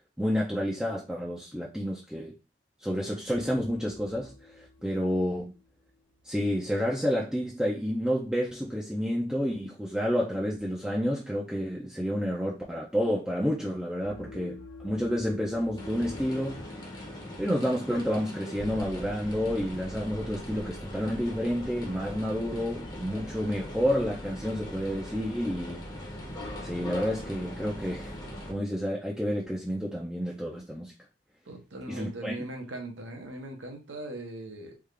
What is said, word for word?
muy naturalizadas para los latinos que sobresexualizamos muchas cosas, pero sí, cerrarse al artista y no ver su crecimiento y juzgarlo a través de los años, creo que sería un error para todos, para muchos, la verdad, porque muchas veces empezamos de un estilo y nos damos cuenta, vamos creciendo, madurando y lanzamos otro estilo que es totalmente diferente, más maduro, mucho mejor la canción se puede decir. Y sí, la verdad es que creo que, como dices, hay, hay que ver el crecimiento también de toda esta música. Y su Totalmente, a mí me encanta, ¿eh? A mí me encanta. eh,